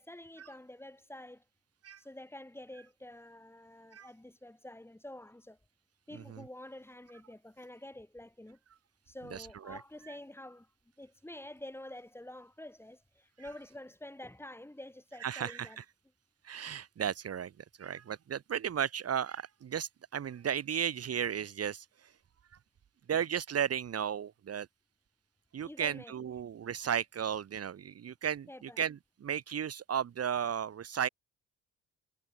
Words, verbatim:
selling it on their website so they can get it uh, at this website and so on. So people who Mm-hmm. wanted handmade paper can get it, like you know. That's So correct. after saying how it's made, they know that it's a long process. And nobody's going to spend that time. They're just like selling that. That's correct. That's correct. But that pretty much, uh, just I mean, the idea here is just they're just letting know that you You can can make do recycled. You know, you, you can you paper. can make use of the recycle